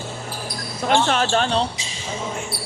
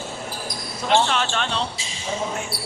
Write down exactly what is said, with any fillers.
Sa kalsada, no?